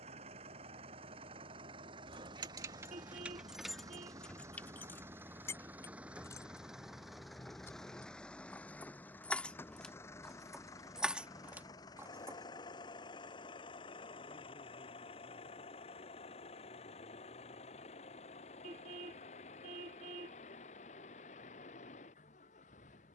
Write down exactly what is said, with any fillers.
(no speech)